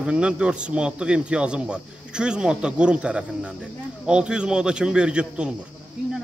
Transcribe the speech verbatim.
Tərəfindən dörd yüz manatlıq imtiyazım var. iki yüz manat da qurum tərəfindəndir. altı yüz manata kimi vergi tutulmur.